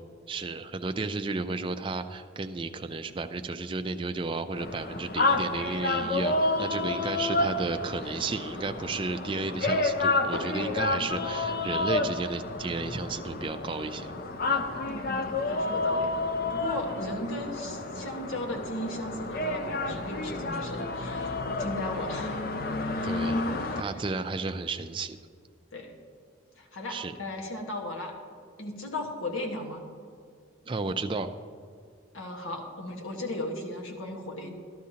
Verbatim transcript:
是很多电视剧里会说他跟你可能是百分之九十九点九九啊，或者百分之零点零零零一啊，那这个应该是它的可能性，应该不是 D N A 的相似度。我觉得应该还是人类之间的 D N A 相似度比较高一些。说到人跟香蕉的基因相似度大概百分之六十，真的是惊呆我了。对，大自然还是很神奇的。对，好的，呃，现在到我了。你知道火烈鸟吗？啊，我知道。嗯，好，我们我这里有一题呢，是关于火烈